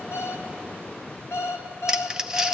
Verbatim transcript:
(no speech)